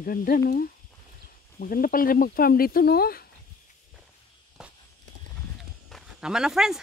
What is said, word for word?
Ganda, no? Maganda pala rin mag-farm dito, no? Tama na, friends.